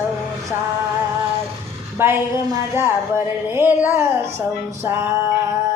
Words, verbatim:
संसार बाई ग माझा भरलेला संसार.